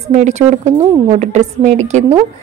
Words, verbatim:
മേടിച്ചു കൊടുക്കുന്നു, ഇങ്ങോട്ട് ഡ്രസ്സ് മേടിക്കുന്നു.